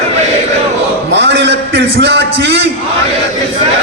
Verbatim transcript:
மாநிலத்தில் சுயாட்சி